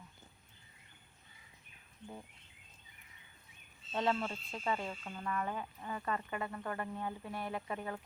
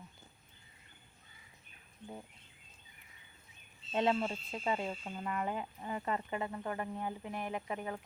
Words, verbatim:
ഇത് ഇല മുറിച്ച് കറി വെക്കുന്നു. നാളെ കർക്കിടകം തുടങ്ങിയാൽ പിന്നെ ഇലക്കറികൾ